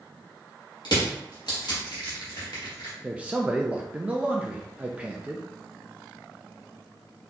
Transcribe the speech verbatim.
There's somebody locked in the laundry, I panted.